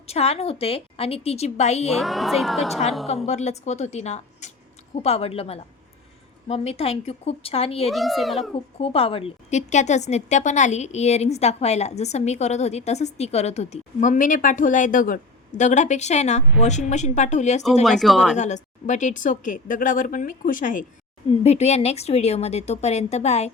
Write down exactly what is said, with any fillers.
छान होते आणि ती जी बाई आहे तिचं इतकं छान कंबर लचकवत होती ना, खूप आवडलं मला. मम्मी थँक्यू, खूप छान इयरिंग्स आहे, मला खूप खूप आवडले. तितक्यातच नित्या पण आली इयरिंग्स दाखवायला. जसं मी करत होती तसंच ती करत होती. मम्मीने पाठवलाय दगड. दगडापेक्षा आहे ना वॉशिंग मशीन पाठवली असती तर जास्त बरं झालं, बट इट्स ओके. दगडावर पण मी खुश आहे. भेटूया नेक्स्ट व्हिडिओमध्ये. तोपर्यंत बाय.